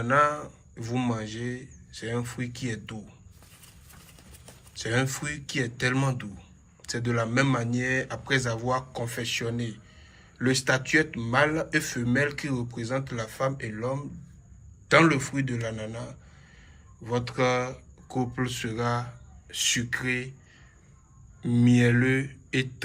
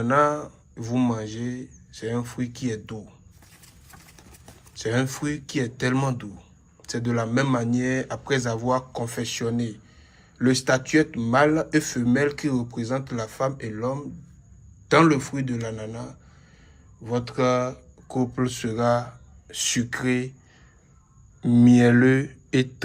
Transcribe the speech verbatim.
Maintenant, vous mangez, c'est un fruit qui est doux. C'est un fruit qui est tellement doux. C'est de la même manière, après avoir confectionné le statuette mâle et femelle qui représente la femme et l'homme dans le fruit de l'ananas, votre couple sera sucré, mielleux et